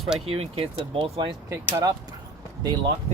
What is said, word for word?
right here in case the both lines get cut up. They lock